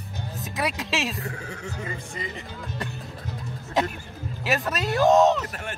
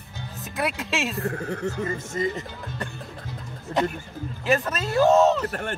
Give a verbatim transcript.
Skripsi. Skripsi. Ya serius.